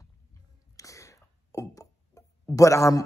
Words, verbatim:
But I'm